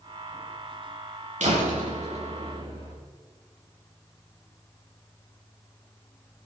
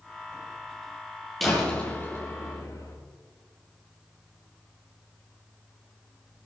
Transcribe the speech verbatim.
(no speech)